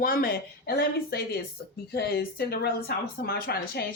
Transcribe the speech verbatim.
woman. And let me say this, because Cinderella talking about somebody trying to change